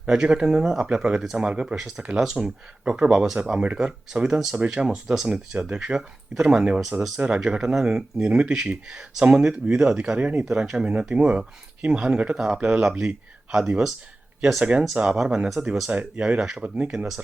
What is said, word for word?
राज्यघटनेनं आपल्या प्रगतीचा मार्ग प्रशस्त केला असून डॉक्टर बाबासाहेब आंबेडकर संविधान सभेच्या मसुदा समितीचे अध्यक्ष, इतर मान्यवर सदस्य, राज्यघटना निर्मितीशी संबंधित विविध अधिकारी आणि इतरांच्या मेहनतीमुळे ही महान घटना आपल्याला लाभली. हा दिवस या सगळ्यांचा आभार मानण्याचा दिवस आहे. यावेळी राष्ट्रपतींनी केंद्र सरकार